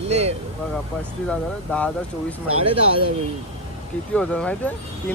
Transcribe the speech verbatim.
बघा पस्तीस हजार दहा हजार चोवीस मध्ये साडे दहा हजार किती होतं माहितीये?